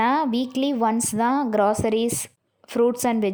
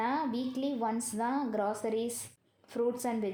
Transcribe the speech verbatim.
weekly once தான் groceries fruits and veg